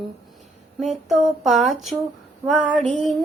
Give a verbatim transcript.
મેં તો પાછું વાળીને